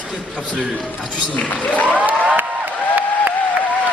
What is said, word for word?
값을 낮추시는